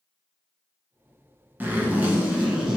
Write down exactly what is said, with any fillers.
(no speech)